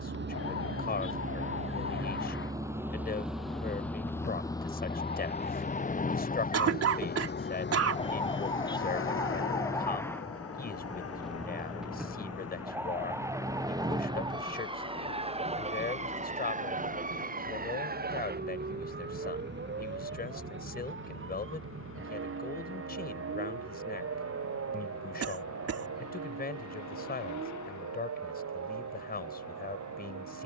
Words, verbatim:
which could cause herniation, and they were being brought to such depths that the structural patient said it would preserve him. "Come, he is with you now," Seaver then roared. He pushed up his shirt sleeve. There was the strawberry leaf. There was no doubting that he was their son. He was dressed in silk and velvet, and he had a golden chain round his neck. "Meet Bouchard." I took advantage of the silence and the darkness to leave the house without being seen.